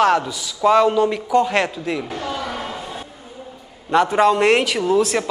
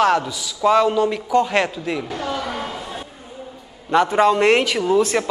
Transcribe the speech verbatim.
Qual é o nome correto dele? Naturalmente, Lúcia